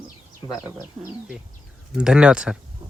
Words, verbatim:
बरोबर. धन्यवाद सर.